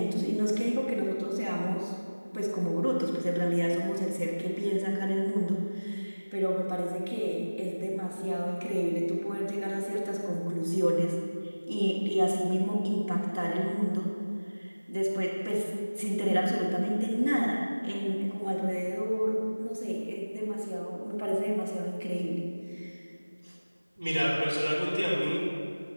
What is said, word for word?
Y no es que digo que nosotros seamos pues como brutos, pues en realidad somos el ser que piensa acá en el mundo, pero me parece que es demasiado increíble tú poder llegar a ciertas conclusiones y, y así mismo impactar el mundo después pues sin tener absolutamente nada en, como alrededor, no sé, es demasiado, me parece demasiado increíble. Mira, personalmente a mí